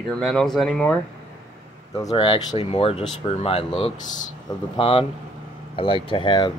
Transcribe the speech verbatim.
Feeder minnows anymore. Those are actually more just for my looks of the pond. I like to have